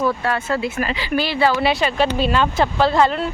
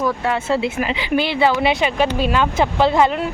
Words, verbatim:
होता असं दिसणार. मी जाऊ नाही शकत बिना चप्पल घालून